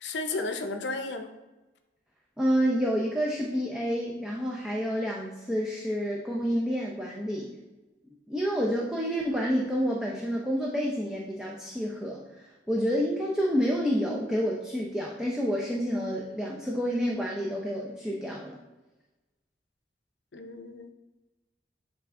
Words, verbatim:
申请的什么专业？嗯，有一个是 B A，然后还有两次是供应链管理。因为我觉得供应链管理跟我本身的工作背景也比较契合，我觉得应该就没有理由给我拒掉。但是我申请了两次供应链管理都给我拒掉了。嗯，